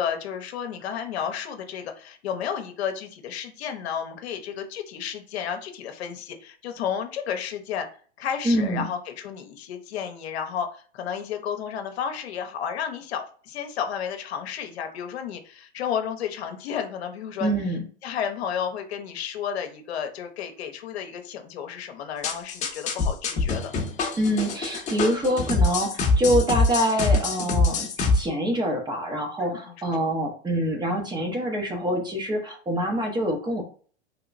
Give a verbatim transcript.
呃，就是说你刚才描述的这个有没有一个具体的事件呢？我们可以这个具体事件，然后具体的分析，就从这个事件开始，然嗯。后给出你一些建议，然后可能一些沟通上的方式也好啊，让你小先小范围地尝试一下儿。比如说你生活中最常见，可能比如说嗯。家人朋友会跟你说的一个就是给给出的一个请求是什么呢？然后是你觉得不好拒绝的。嗯，比如说可能就大概，呃，前一阵儿吧，然后，嗯，你说说。呃，嗯，然后前一阵儿的时候，其实我妈妈就有跟我